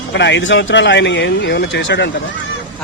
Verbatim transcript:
అక్కడ ఐదు సంవత్సరాలు ఆయన ఏమైనా చేశాడు అంటారా?